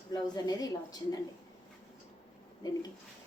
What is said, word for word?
Blouse అనేది ఇలా వచ్చిందండి దీనికి.